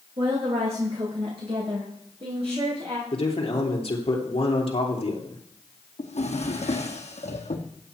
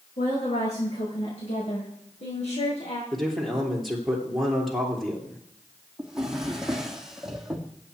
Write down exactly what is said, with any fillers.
Boil the rice and coconut together, being sure to add... The different elements are put one on top of the other.